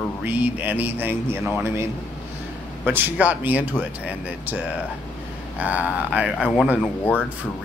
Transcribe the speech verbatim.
read anything, you know what I mean? But she got me into it, and it, uh, uh, I, I won an award for